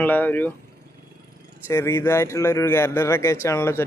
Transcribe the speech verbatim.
ഒരു ചെറിയതായിട്ടുള്ളൊരു ഗാർഡറൊക്കെ വെച്ചാണല്ലോ